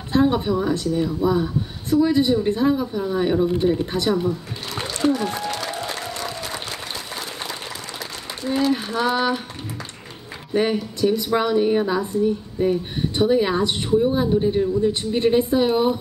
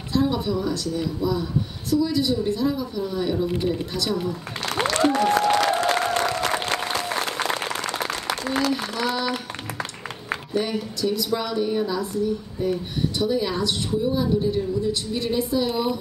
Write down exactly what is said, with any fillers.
사랑과 평화 아시네요. 와, 수고해주신 우리 사랑과 평화 여러분들에게 다시 한번 네, 아, 네, 제임스 브라운 얘기가 나왔으니 네, 저는 그냥 아주 조용한 노래를 오늘 준비를 했어요.